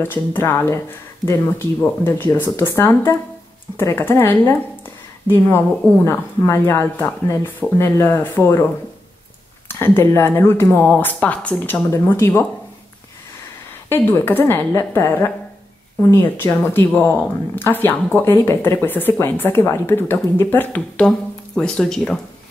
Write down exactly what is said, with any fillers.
centrale del motivo del giro sottostante, tre catenelle, di nuovo una maglia alta nel, fo nel foro del, nell'ultimo spazio, diciamo, del motivo, e due catenelle per unirci al motivo a fianco e ripetere questa sequenza che va ripetuta quindi per tutto questo giro.